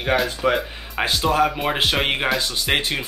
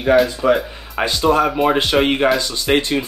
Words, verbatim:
you guys, but I still have more to show you guys, so stay tuned.